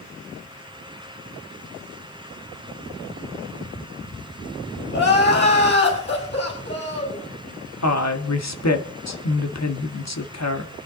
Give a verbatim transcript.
I respect independence of character.